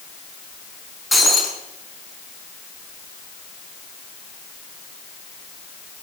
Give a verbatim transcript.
(no speech)